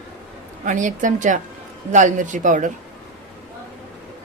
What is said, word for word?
आणि एक चमचा लाल मिरची पावडर.